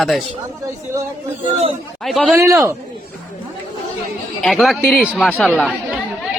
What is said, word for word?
সাতাশ ভাই কত নিল? এক লাখ তিরিশ। মাশাআল্লাহ।